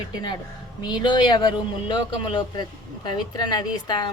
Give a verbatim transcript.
పెట్టినాడు. మీలో ఎవరు ముల్లోకములో ప్ర పవిత్ర నదీ స్థా